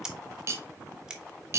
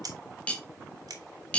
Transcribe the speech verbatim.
(no speech)